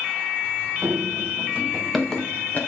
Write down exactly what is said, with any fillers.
(no speech)